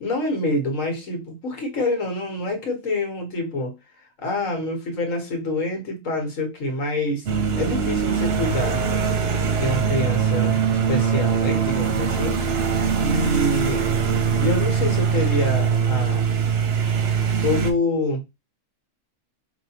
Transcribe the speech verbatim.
Não é medo, mas tipo, porque querendo ou não, não é que eu tenho, tipo, ah, meu filho vai nascer doente, pá, não sei o quê, mas é difícil você cuidar de uma criança especial, né? Digamos assim. E eu não sei se eu teria a, todo,